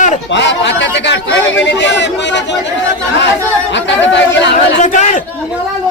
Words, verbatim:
आताचं काढ